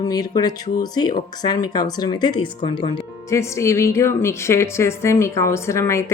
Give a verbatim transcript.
మీరు కూడా చూసి ఒకసారి మీకు అవసరమైతే తీసుకోండి. జస్ట్ ఈ వీడియో మీకు షేర్ చేస్తే మీకు అవసరమైతే